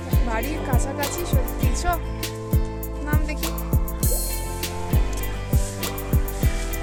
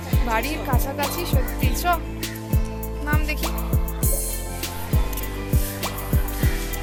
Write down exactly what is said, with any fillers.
বাড়ির কাছাকাছি সত্যি। চ নাম দেখি।